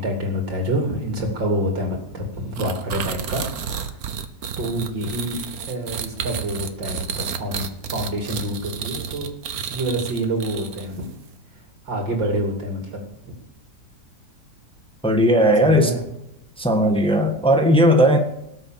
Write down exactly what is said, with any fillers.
Titan होता है जो इन सब का वो होता है, मतलब वाटर टाइप का, तो यही इसका वो होता है, मतलब फाउंडेशन रूट होती है, तो इसकी वजह से ये लोग वो होते हैं, आगे बड़े होते हैं मतलब। बढ़िया है यार, इस समझ गया। और ये बताएं